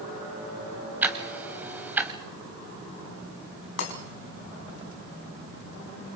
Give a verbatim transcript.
(no speech)